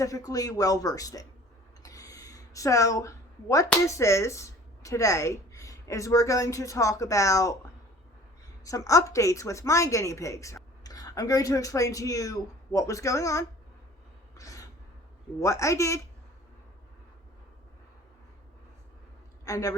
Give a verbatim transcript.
specifically well versed in. So what this is today is we're going to talk about some updates with my guinea pigs. I'm going to explain to you what was going on, what I did, and everything.